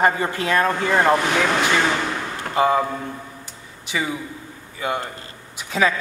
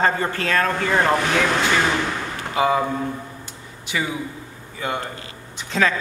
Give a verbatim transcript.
have your piano here, and I'll be able to um, to uh, to connect